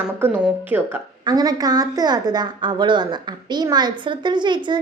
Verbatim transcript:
നമുക്ക് നോക്കി നോക്കാം. അങ്ങനെ കാത്ത് കാത്തതാ അവൾ വന്ന്. അപ്പം ഈ മത്സരത്തിൽ ജയിച്ചത്